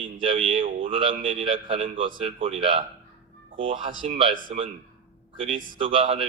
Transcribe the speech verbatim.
인자 위에 오르락내리락 하는 것을 보리라. 고 하신 말씀은 그리스도가 하늘